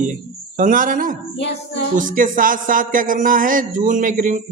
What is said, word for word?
समझ आ रहा है ना? Yes sir. उसके साथ साथ क्या करना है, जून में ग्रीन